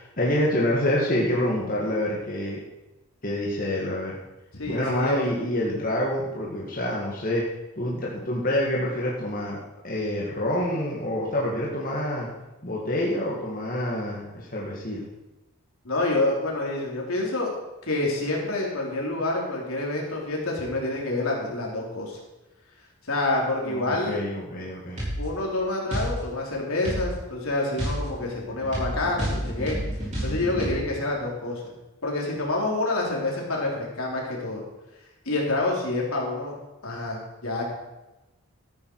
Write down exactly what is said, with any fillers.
Hay que gestionarse eso y hay que preguntarle a ver qué, qué dice él, a ver. Sí, Bueno, así mano, es. y, y el trago, porque, o sea, no sé, tú, en- tú en playa, ¿qué prefieres tomar? Eh, ¿ron? O, o sea, ¿prefieres tomar botella o tomar cervecita? No, yo, bueno, yo, yo pienso que siempre, en cualquier lugar, en cualquier evento, fiesta, siempre tiene que ver las, las dos cosas. O sea, porque Ok, igual ok, ok. uno toma trago, toma cerveza, entonces así uno como que se pone más bacán, no sé qué. Entonces yo creo que tienen que ser las dos cosas. Porque si tomamos una, la cerveza es para refrescar más que todo. Y el trago sí es para uno, ajá, ya